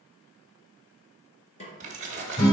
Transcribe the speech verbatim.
(no speech)